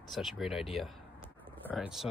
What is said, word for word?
Such a great idea. All right, so